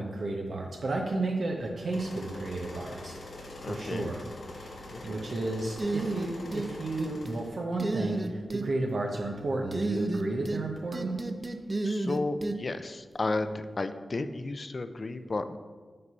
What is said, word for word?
creative arts, but I can make a, a case for the creative arts, for sure. Which is, if you, if you, well, for one thing, the creative arts are important. Do you agree that they're important? So, yes, and I did used to agree, but